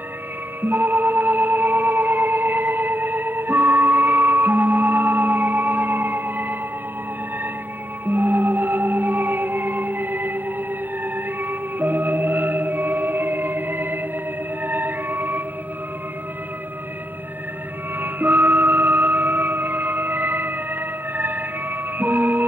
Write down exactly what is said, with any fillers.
(no speech)